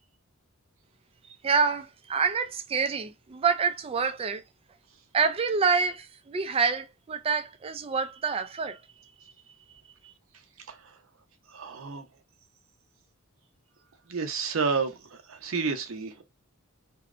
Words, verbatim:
Yeah, and it's scary, but it's worth it. Every life we help protect is worth the effort. Uh, yes, uh, seriously.